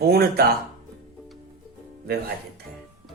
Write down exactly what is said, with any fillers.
पूर्णतः विभाजित है।